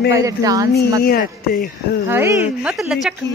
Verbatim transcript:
dance मत हाय मत लचक